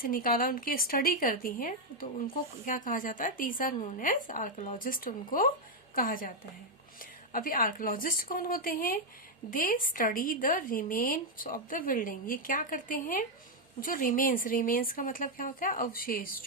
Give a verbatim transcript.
से निकाला, उनकी स्टडी करती हैं, तो उनको क्या कहा जाता है? These are known as archaeologist उनको कहा जाता है। अभी आर्कियोलॉजिस्ट कौन होते हैं? They study the remains of the building. ये क्या करते हैं? जो रिमेन्स, रिमेन्स का मतलब क्या होता है? अवशेष।